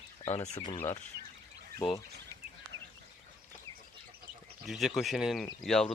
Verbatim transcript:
Anısı bunlar. Bu. Cüce koşenin yavru